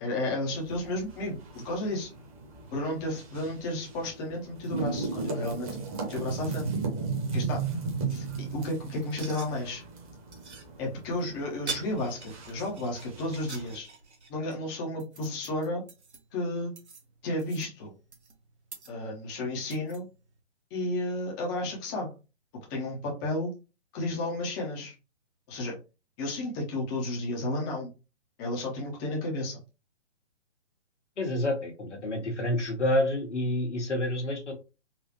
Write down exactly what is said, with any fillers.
Ela chateou-se mesmo comigo, por causa disso. Por não ter, por não ter supostamente metido o braço. Quando eu realmente meti o braço à frente. Aqui está. E o que, o que é que me chateava mais? É porque eu, eu, eu joguei basquete, eu jogo basquete todos os dias. Não, não sou uma professora que ter visto uh, no seu ensino e uh, agora acha que sabe. Porque tem um papel que diz lá umas cenas. Ou seja, eu sinto aquilo todos os dias, ela não. Ela só tem o que tem na cabeça. Pois, exato, é completamente diferente jogar e, e saber as leis todas.